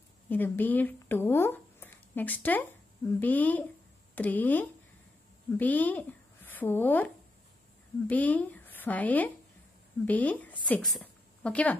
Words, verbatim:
இது B two, next B three, B four, B five, B six. ஓகேவா?